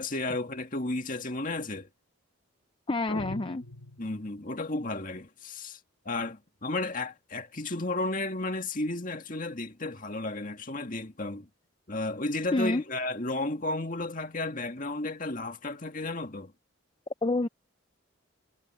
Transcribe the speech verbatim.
আছে, আর ওখানে একটা উইচ আছে, মনে আছে? হুম হুম হুম। হুম হুম, ওটা খুব ভালো লাগে। আর আমার এক এক কিছু ধরনের মানে সিরিজ না অ্যাকচুয়ালি দেখতে ভালো লাগে না, একসময় দেখতাম। আহ, ওই যেটাতে ওই হুম। রম কম গুলো থাকে আর ব্যাকগ্রাউন্ডে একটা লাফটার থাকে, জানো তো?